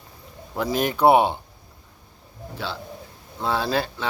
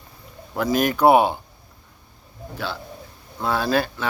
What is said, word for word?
วันนี้ก็จะมาแนะน